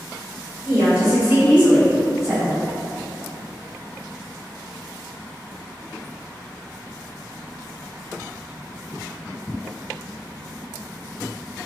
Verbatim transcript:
He ought to succeed easily, said Holt.